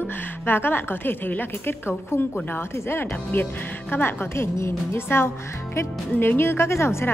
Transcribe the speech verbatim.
Và các bạn có thể thấy là cái kết cấu khung của nó thì rất là đặc biệt. Các bạn có thể nhìn như sau. Kết, nếu như các cái dòng xe đạp